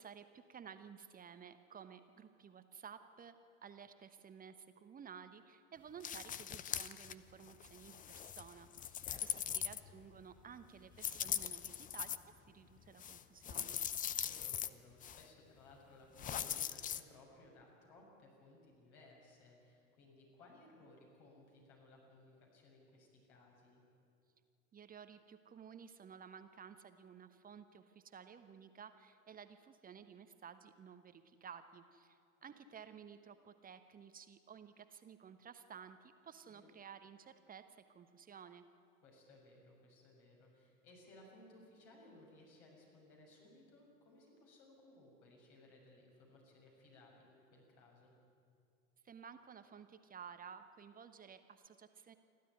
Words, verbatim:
usare più canali insieme, come gruppi WhatsApp, allerte S M S comunali e volontari che diffondono informazioni in persona. Così si raggiungono anche le persone meno digitali e si riduce la confusione. Spesso tra l'altro la confusione nasce proprio da troppe fonti diverse, quindi quali errori complicano la comunicazione in questi casi? Gli errori più comuni sono la mancanza di una fonte ufficiale unica e la diffusione di messaggi non verificati. Anche termini troppo tecnici o indicazioni contrastanti possono creare incertezza e confusione. Questo è vero, questo è vero. E se la fonte ufficiale non riesce a rispondere subito, come si possono comunque ricevere delle informazioni affidabili in quel caso? Se manca una fonte chiara, coinvolgere associazioni